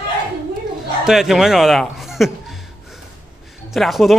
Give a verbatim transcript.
对，挺温柔的。这俩互动。